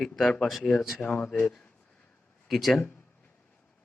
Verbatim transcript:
ঠিক তার পাশেই আছে আমাদের কিচেন।